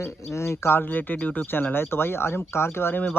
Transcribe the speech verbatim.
Car related YouTube channel है। तो भाई आज हम कार के बारे में